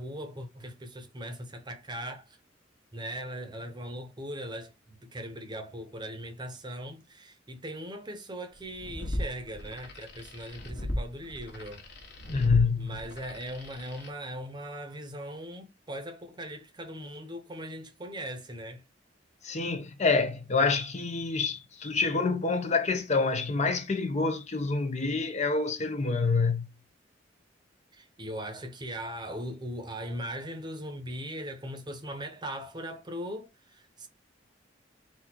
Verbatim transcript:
rua porque as pessoas começam a se atacar, né? Elas, elas vão à loucura, elas querem brigar por, por alimentação. E tem uma pessoa que enxerga, né? Que é a personagem principal do livro. Uhum. Mas é, é uma, é uma, é uma visão pós-apocalíptica do mundo como a gente conhece, né? Sim, é, eu acho que tu chegou no ponto da questão. Acho que mais perigoso que o zumbi é o ser humano, né? E eu acho que a, o, o- a imagem do zumbi ele é como se fosse uma metáfora pro